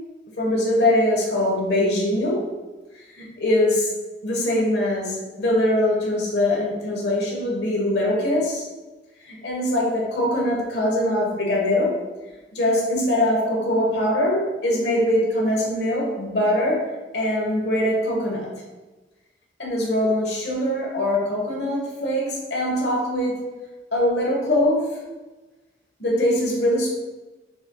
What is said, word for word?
from Brazil that is called Beijinho is the same as the literal transla- translation would be little kiss, and it's like the coconut cousin of brigadeiro. Just instead of cocoa powder, is made with condensed milk, butter, and grated coconut, and is rolled on sugar or coconut flakes and topped with a little clove. The taste is really